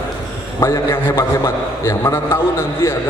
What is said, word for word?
banyak yang hebat-hebat, ya mana tahu nanti ada